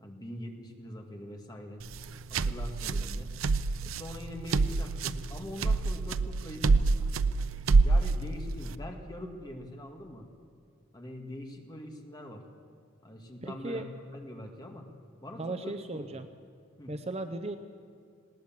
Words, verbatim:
Yani bin yetmiş bir zaferi vesaire. Hatırlarsın bile. E sonra yine meclis yaptık. Ama ondan sonra çok çok kayıp. Yani değişik. Berk Yaruk diye mesela, anladın mı? Hani değişik böyle isimler var. Hani şimdi tam böyle belki ama. Bana sana şey soracağım. Hı. Mesela dedi